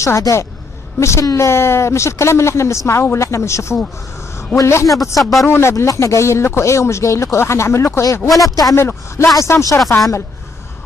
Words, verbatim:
شهداء، مش مش الكلام اللي احنا بنسمعوه واللي احنا بنشوفوه واللي احنا بتصبرونا باللي احنا جايين لكم ايه ومش جايين لكم ايه وهنعمل لكم ايه ولا بتعملوا. لا عصام شرف عمل